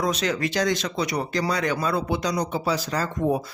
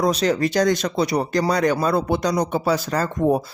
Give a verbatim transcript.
છે વિચારી શકો છો કે મારે મારો પોતાનો કપાસ રાખવો